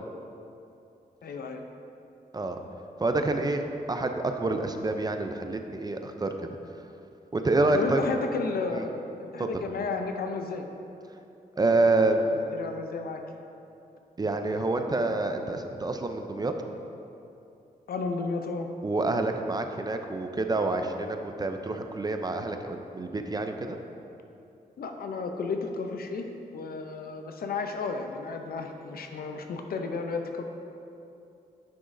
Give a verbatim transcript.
ايوه ايوه. اه فده كان ايه احد اكبر الاسباب يعني اللي خلتني ايه اختار كده. وانت ايه رايك؟ طب انت طيب حياتك ال الحياة اتفضل. الجامعية هناك عاملة ازاي؟ آه الدنيا عاملة ازاي معاك؟ يعني هو انت انت انت اصلا من دمياط انا من دمياط اه. واهلك معاك هناك وكده وعايشين هناك وانت بتروح الكليه مع اهلك او من البيت يعني وكده؟ لا انا كليتي في كفر الشيخ و... بس انا عايش اه يعني انا قاعد مع اهلي، مش م- مش مغترب يعني دلوقتي.